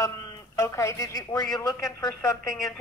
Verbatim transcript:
Um, okay, did you, were you looking for something in